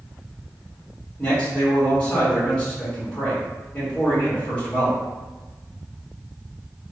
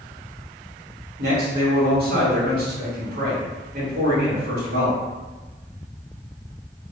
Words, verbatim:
Next, they were alongside their unsuspecting prey and pouring in a first development.